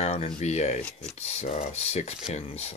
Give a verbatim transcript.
down in V A. It's uh, six pins